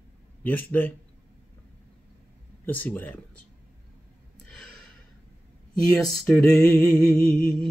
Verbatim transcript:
yesterday. Let's see what happens. Yesterday.